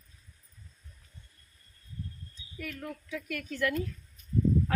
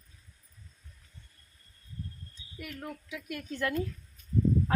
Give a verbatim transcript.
এই লোকটা কে কি জানি।